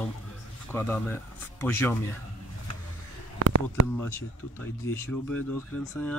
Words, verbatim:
wkładane w poziomie. Potem macie tutaj dwie śruby do odkręcenia.